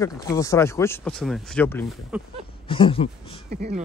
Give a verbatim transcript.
Кто-то срать хочет, пацаны, в тепленькое.